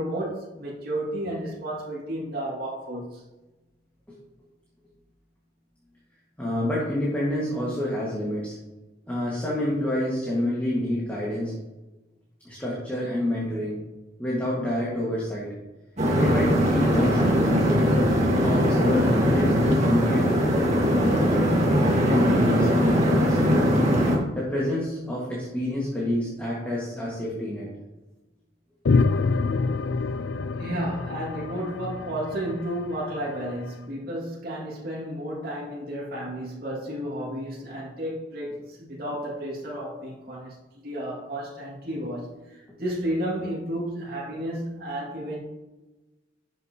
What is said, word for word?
promotes maturity and responsibility in the workforce. Uh, but independence also has limits. Uh, some employees genuinely need guidance, structure, and mentoring without direct oversight. They might feel controlled until norms or objectives become clear. In these environments, the presence of experienced colleagues act as a safety net. Yeah, and remote work also improve work-life balance. People can spend more time in their families, pursue hobbies, and take breaks without the pressure of being constantly, uh, constantly watched. This freedom improves happiness and even